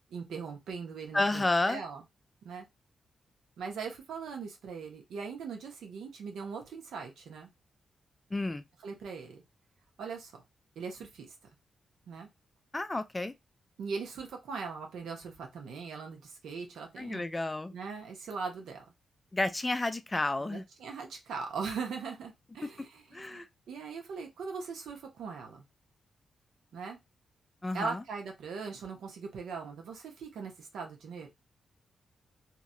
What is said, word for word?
interrompendo ele no Aham. carrossel, né. Mas aí eu fui falando isso pra ele, e ainda no dia seguinte me deu um outro insight, né. Hum. Eu falei pra ele: "Olha só", ele é surfista, né. Ah, ok. E ele surfa com ela, ela aprendeu a surfar também, ela anda de skate, ela Ai, que tem, legal. né, esse lado dela. Gatinha radical. Gatinha radical. E aí eu falei: "Quando você surfa com ela, né, ela Aham. cai da prancha ou não conseguiu pegar a onda, você fica nesse estado de nervo?"